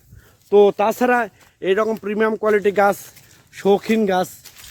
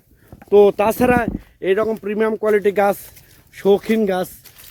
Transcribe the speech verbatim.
তো তাছাড়া এইরকম প্রিমিয়াম কোয়ালিটি গাছ, শৌখিন গাছ